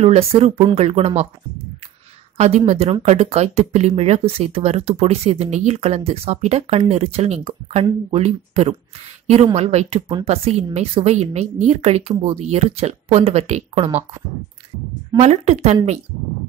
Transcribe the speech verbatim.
உள்ள சிறு புண்கள் குணமாகும். அதிமதுரம், கடுக்காய், திப்பிலி, மிளகு சேர்த்து வறுத்து பொடி செய்து நெய்யில் கலந்து சாப்பிட கண் எரிச்சல் நீங்கும், கண் ஒளி பெறும். இருமல், வயிற்றுப்புண், பசியின்மை, சுவையின்மை, நீர் கழிக்கும் போது எரிச்சல் போன்றவற்றை குணமாக்கும். மலட்டுத்தன்மை